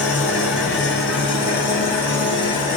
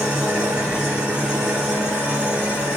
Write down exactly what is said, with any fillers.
(no speech)